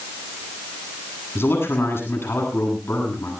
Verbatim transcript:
His electronized metallic robe burned my